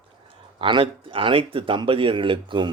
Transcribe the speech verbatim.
அனைத்து அனைத்து தம்பதியர்களுக்கும்